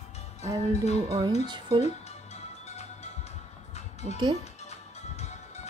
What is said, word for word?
I will do orange full. Okay,